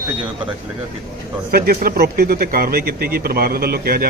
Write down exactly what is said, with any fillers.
ਤੇ ਜਿਵੇਂ ਪਤਾ ਚੱਲੇਗਾ ਕਿ ਸਰ ਜਿਸ ਤਰ੍ਹਾਂ ਪ੍ਰਾਪਰਟੀ ਦੇ ਉੱਤੇ ਕਾਰਵਾਈ ਕੀਤੀ ਗਈ ਪਰਿਵਾਰ ਦੇ ਵੱਲੋਂ ਕਿਹਾ ਜਾ